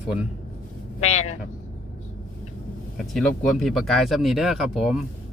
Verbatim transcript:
ฝนแม่นครับที่รบกวนพี่ประกายซ้ำนี้เด้อครับผม